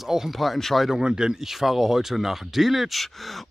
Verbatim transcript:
auch ein paar Entscheidungen, denn ich fahre heute nach Delitzsch